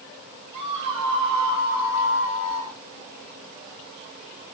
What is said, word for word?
(no speech)